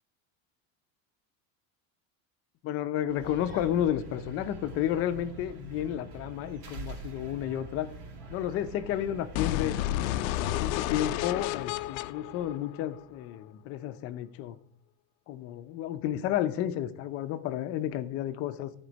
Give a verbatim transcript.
Bueno, re- reconozco algunos de los personajes, pero te digo realmente bien la trama y cómo ha sido una y otra. No lo sé, sé que ha habido una fiebre por mucho tiempo, este, incluso muchas eh, empresas se han hecho como utilizar la licencia de Star Wars, ¿no? Para N cantidad de cosas.